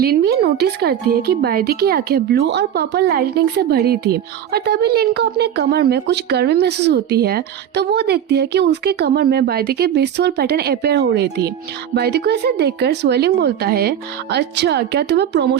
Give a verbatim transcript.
लिन भी ये नोटिस करती है कि बायदी की आंखें ब्लू और पर्पल लाइटनिंग से भरी थी और तभी लिन को अपने कमर में कुछ गर्मी महसूस होती है तो वो देखती है कि उसके कमर में बायदी के बीस सोल पैटर्न अपेयर हो रही थी। बायदी को ऐसे देखकर स्वेलिंग बोलता है, अच्छा क्या तुम्हें प्रमोशन